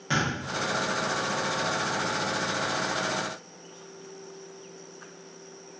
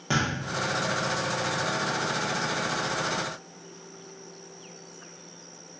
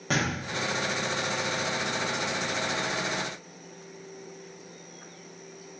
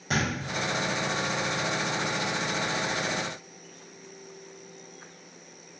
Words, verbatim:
(no speech)